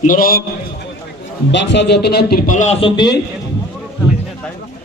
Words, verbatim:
নরক বাক্সা যতন তিরপালা আসক দি